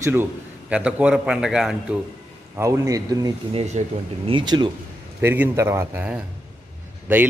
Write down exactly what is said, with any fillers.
నీచులు పెద్దకూర పండగ అంటూ ఆవుల్ని ఎద్దుల్ని తినేసేటువంటి నీచులు పెరిగిన తర్వాత